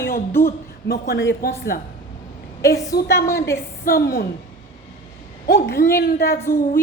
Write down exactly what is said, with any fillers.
un doute, mais on connaît réponse là. Et sous ta main de cent moun, on graine t'a dit oui.